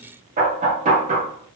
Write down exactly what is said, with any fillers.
(no speech)